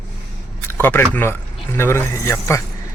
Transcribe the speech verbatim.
Cooperate பண்ணுவேன். இந்த பாருங்க, எப்பா